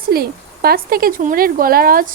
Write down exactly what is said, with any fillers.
বুঝলি, পাশ থেকে ঝুমুরের গলার আওয়াজ